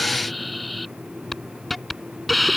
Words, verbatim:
(no speech)